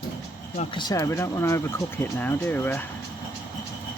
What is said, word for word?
Like I said, we don't want to overcook it now, do we?